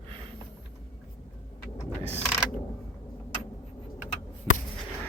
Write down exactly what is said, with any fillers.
Nice.